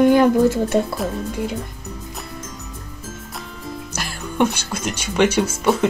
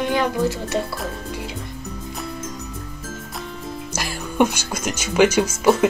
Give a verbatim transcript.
У меня будет вот такое вот дерево. Бабушка, какой-то чупа-чупс получился.